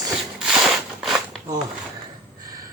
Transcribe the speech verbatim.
Oh.